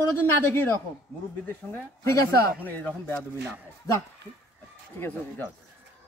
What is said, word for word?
কোনোদিন না দেখি এরকম মুরব্বীদের সঙ্গে ঠিক আছে এখন এইরকম বেয়াদবি না হয় যা ঠিক আছে যাও